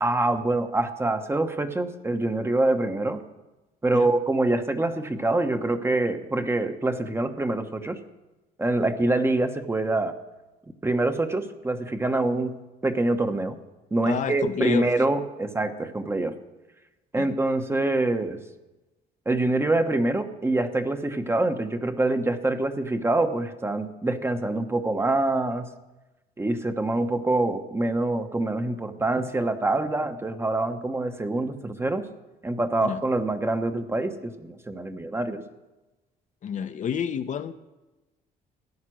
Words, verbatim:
Ah, bueno, hasta hace dos fechas el Junior iba de primero, pero como ya está clasificado, yo creo que, porque clasifican los primeros ocho, en- aquí la liga se juega, primeros ocho clasifican a un pequeño torneo, no es Ah, es que con playoffs. primero, exacto, es con playoff. Entonces, el Junior iba de primero y ya está clasificado, entonces yo creo que al ya estar clasificado, pues están descansando un poco más y se toman un poco menos, con menos importancia la tabla, entonces ahora van como de segundos, terceros, empatados Ya, con los más grandes del país, que son Nacional y Millonarios. ya. Y oye, igual.